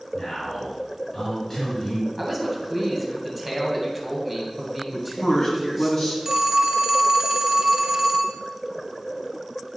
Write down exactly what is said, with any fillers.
Now, I'll tell you. I was much pleased with the tale that you told me of being two First, let musketeers. us